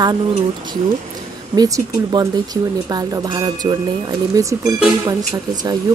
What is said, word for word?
सानो रोड थियो, मेची पुल बन्दै थियो नेपाल र भारत जोड्ने। अहिले मेची पुल पनि बनिसकेछ। यो